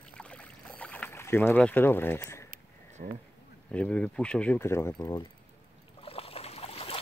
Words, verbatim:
Ty, moja blaszka dobra jest. Co? Żeby wypuszczał żyłkę trochę powoli.